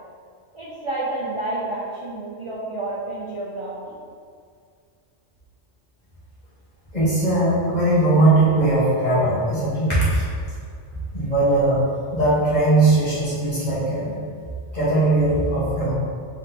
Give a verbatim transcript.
It's like a live action movie of European geography. It's a very romantic way of travel, isn't it? Even uh, the train stations feels like a cathedral of film.